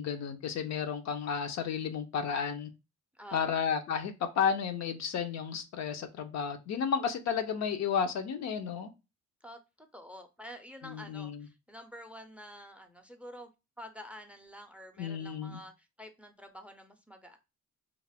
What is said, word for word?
Gano'n kasi meron kang, ah, sarili mong paraan Oo. para kahit papaano, eh, maibsan yung stress sa trabaho. 'Di naman kasi talaga maiiwasan yun, eh, 'no? Sa totoo, kaya yun ang ano, Mm. number one na ano, siguro pagaanan lang or meron lang Mm. mga type ng trabaho na mas maga